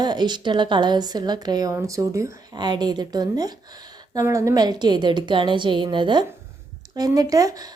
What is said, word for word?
ഇഷ്ടമുള്ള കളേഴ്സുള്ള ക്രയോൺസ് കൂടി ആഡ് ചെയ്തിട്ടൊന്ന് നമ്മളൊന്ന് മെൽറ്റ് ചെയ്തെടുക്കുകയാണ് ചെയ്യുന്നത്. എന്നിട്ട്